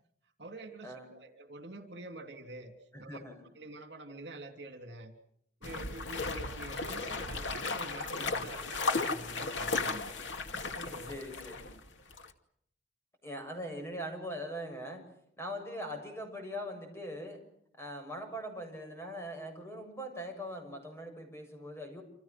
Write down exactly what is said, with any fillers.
அவரே என்கிட்ட ஆ. சொல்லுவாரு. எனக்கு ஒண்ணுமே புரிய மாட்டேங்குது. நான் மனப்பாடம் பண்ணி, மனப்பாடம் பண்ணி தான் எல்லாத்தையும் எழுதுறேன். இப்படி இந்த நீ புதுசா குடுத்துருக்கீங்க. இத மாத்த முடியுமா? அப்படின்னு சரி, கேட்பாரு. சரி. எ அதான் என்னுடைய அனுபவம் அதுதாங்க. நான் வந்து அதிகப்படியா வந்துட்டு அ மனப்பாடம் பண்ணி எழுதுனதுனால எனக்கு ரொம்ப தயக்கமா இருக்கும். மத்தவங்க முன்னாடி போய் பேசும்போது, ஐயோ!